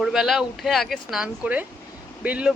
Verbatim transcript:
ভোরবেলা উঠে আগে স্নান করে বেল্ল